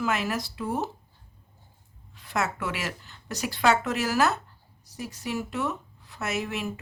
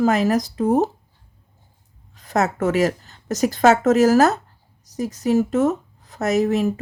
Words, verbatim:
minus two factorial. So six factorial na six into five into